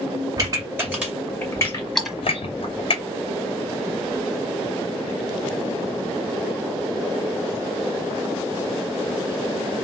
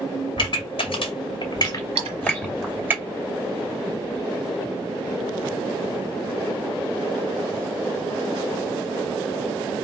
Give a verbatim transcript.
(no speech)